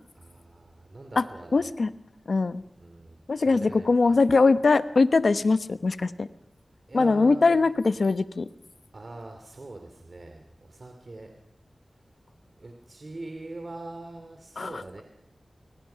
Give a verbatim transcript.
あー飲んだ後あ、はね、もしか、うん。うん、もしかしてここもお酒置いた、置いてあったりしますもしかして。いやまだ飲み足りなー、くて正直。ああ、そうですね。お酒、うちは、そうだね。